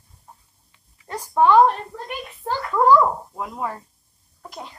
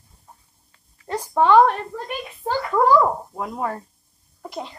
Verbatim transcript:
This ball is looking so cool. One more. Okay.